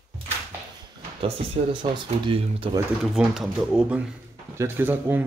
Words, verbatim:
Das ist ja das Haus, wo die Mitarbeiter gewohnt haben, da oben. Die hat gesagt, oh,